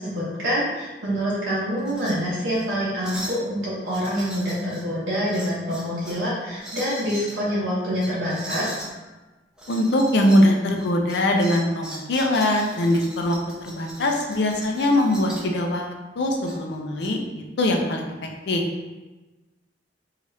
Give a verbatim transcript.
sebutkan, menurut kamu mana sih yang paling ampuh untuk orang yang mudah tergoda dengan promo kilap dan diskon yang waktunya terbatas? Untuk yang mudah tergoda dengan promo kilat dan diskon waktu terbatas, biasanya membuat jeda waktu sebelum membeli itu yang paling efektif.